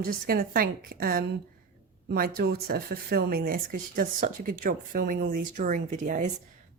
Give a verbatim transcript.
I'm just going to thank um, my daughter for filming this, because she does such a good job filming all these drawing videos.